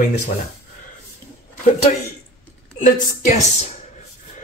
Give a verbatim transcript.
this one out. Let's guess.